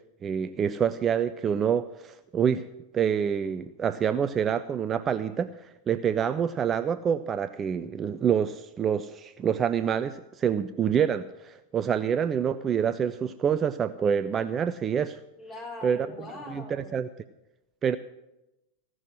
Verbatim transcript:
Eh, eso hacía de que uno, uy, te- hacíamos era con una palita, le pegábamos al agua como para que los, los, los animales se hu- huyeran o salieran y uno pudiera hacer sus cosas, a poder bañarse y eso. Pero era Claro, muy, muy wow. interesante. Pero